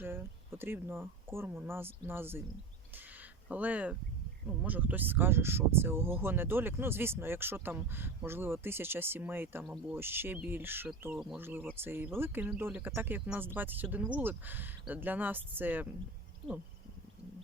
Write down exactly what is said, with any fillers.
потрібно корму на, на зиму. Але ну, може хтось скаже, що це ого-го недолік. Ну, звісно, якщо там, можливо, тисяча сімей там, або ще більше, то, можливо, це і великий недолік. А так як в нас двадцять один вулик, для нас це, ну,